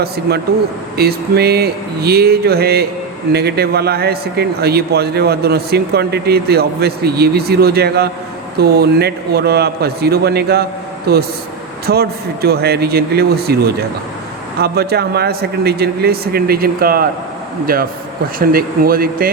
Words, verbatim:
Sigma two, इसमें ये जो है नेगेटिव वाला है सेकंड और ये पॉजिटिव वाला दोनों सेम क्वांटिटी, तो ऑब्वियसली ये भी ज़ीरो हो जाएगा, तो नेट ओवरऑल आपका ज़ीरो बनेगा। तो थर्ड जो है रीजन के लिए वो ज़ीरो हो जाएगा। अब बचा हमारा सेकंड रीजन के लिए, सेकंड रीजन का जब क्वेश्चन देख वो देखते हैं।